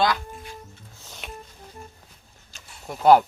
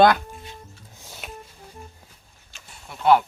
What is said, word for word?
กรอบ